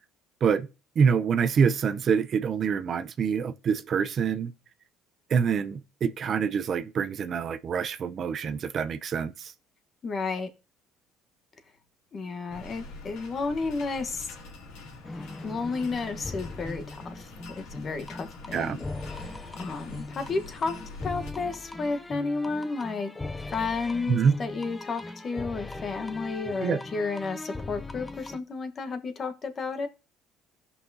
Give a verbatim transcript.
But, you know, when I see a sunset, it only reminds me of this person, and then it kinda just, like, brings in that, like, rush of emotions, if that makes sense. Right. Yeah, it it loneliness loneliness is very tough. It's a very tough Yeah. thing. Um, have you talked about this with anyone, like friends Mhm. that you talk to or family, or Yeah. if you're in a support group or something like that? Have you talked about it?